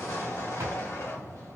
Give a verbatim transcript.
(no speech)